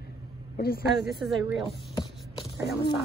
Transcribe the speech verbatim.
What is this? Oh, this is a reel. Right on the side.